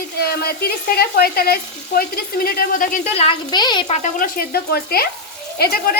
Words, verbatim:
মানে তিরিশ থেকে পঁয়তাল্লিশ পঁয়ত্রিশ মিনিটের মতো কিন্তু লাগবে এই পাতাগুলো সেদ্ধ করতে। এতে করে